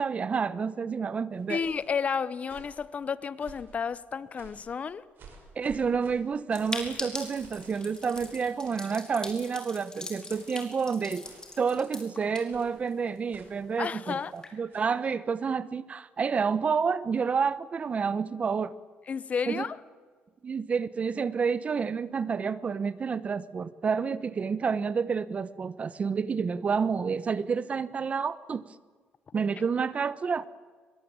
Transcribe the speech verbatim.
a viajar, no sé si me hago entender. Sí, el avión, estar tanto tiempo sentado es tan cansón. Eso no me gusta, no me gusta esa sensación de estar metida como en una cabina durante cierto tiempo donde todo lo que sucede no depende de mí, depende de que se está flotando y cosas así. Ay, me da un pavor, yo lo hago, pero me da mucho pavor. ¿En serio? Eso, en serio, entonces yo siempre he dicho, a mí me encantaría poderme teletransportarme, que quieren cabinas de teletransportación, de que yo me pueda mover, o sea, yo quiero estar en tal lado, me meto en una cápsula